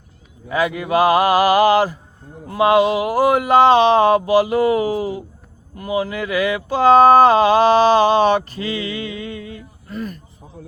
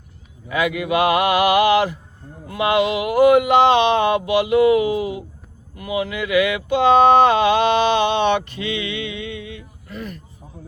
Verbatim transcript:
একবার মাওলা বলো মনের পাখি।